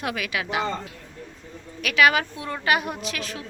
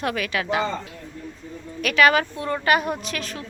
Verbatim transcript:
হবে এটার দাম। এটা আবার পুরোটা হচ্ছে সুতি